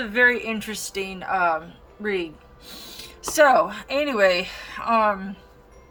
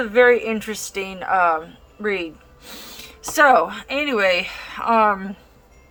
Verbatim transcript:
a very interesting um, read. So, anyway, um,